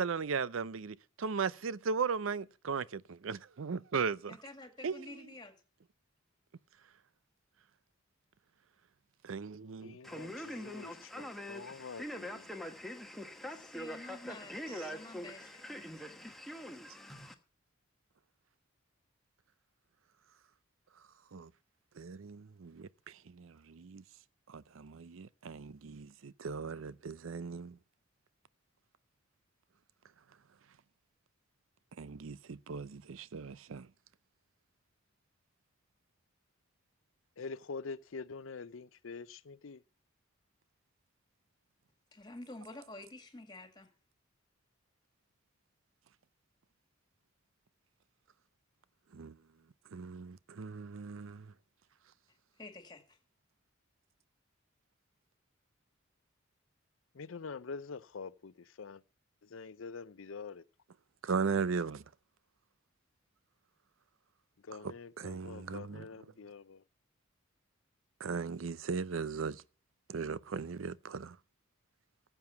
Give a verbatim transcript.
الان گردن بگیری، تو مسیرت برو، من کمکت میکنم. رضا بگو لیلی بیاد. Vermögenden aus aller Welt den Erwerb der maltesischen Staatsbürgerschaft als Gegenleistung für Investitionen. خب بریم یه پین ریز آدمای انگیزه دار بزنیم، انگیزه بازی داشته باشن. الی خودت یه دونه لینک بهش میدی؟ دارم دنبال آیدیش میگردم. پیدا کردم. میدونم رضا خواب بودی، فهم زنگ زدم بیدارت کن. گانر بیا بالا. گانر بیا گانرم بیار بالا. انگیزه رضا ژاپنی بیاد بالا.